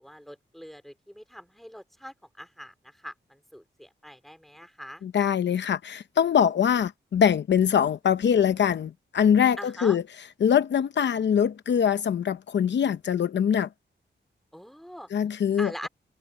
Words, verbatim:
ว่าลดเกลือโดยที่ไม่ทำให้รสชาติของอาหารน่ะค่ะมันสูญเสียไปได้ไหมอะคะได้เลยค่ะต้องบอกว่าแบ่งเป็นสองประเภทแล้วกันอันแรกอะฮะก็คือลดน้ำตาลลดเกลือสำหรับคนที่อยากจะลดน้ำหนักโอ้ก็คืออาแล้ว